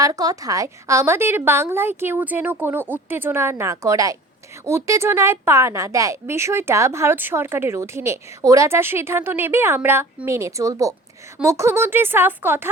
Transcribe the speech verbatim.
আর কথায় আমাদের বাংলায় কেউ যেন কোনো উত্তেজনা না করায়, উত্তেজনায় পা না দেয়। বিষয়টা ভারত সরকারের অধীনে, ওরা যা সিদ্ধান্ত নেবে আমরা মেনে চলব। মুখ্যমন্ত্রী সাফ কথা